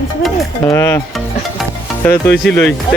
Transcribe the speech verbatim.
হ্যাঁ তাহলে তুই ছিলই